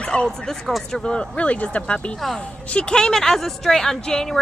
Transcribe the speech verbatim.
old, so this girl's still really just a puppy. She came in as a stray on January